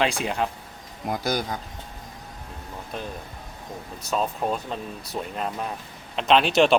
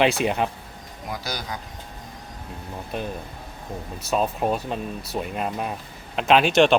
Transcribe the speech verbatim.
ไฟเสียครับมอเตอร์ครับมอเตอร์โอ้มันซอฟต์โคลสมันสวยงามมากอาการที่เจอต่อ